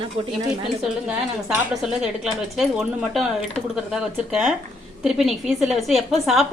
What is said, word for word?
எப்படி சொல்லுங்க, நாங்கள் சாப்பிட சொல்ல எடுக்கலான்னு வச்சுட்டு இது ஒன்று மட்டும் எடுத்து கொடுக்கறதுக்காக வச்சிருக்கேன். திருப்பி நீ ஃபீஸில் வச்சுட்டு எப்போ சாப்பிட